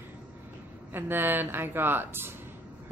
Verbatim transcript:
And then I got